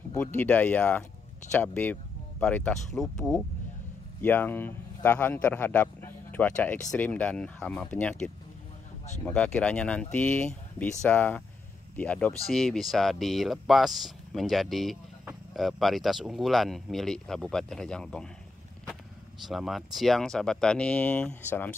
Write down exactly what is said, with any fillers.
budidaya cabai varietas lupu yang tahan terhadap cuaca ekstrim dan hama penyakit. Semoga kiranya nanti bisa diadopsi, bisa dilepas menjadi eh, varietas unggulan milik Kabupaten Rejang Lebong. Selamat siang sahabat tani, salam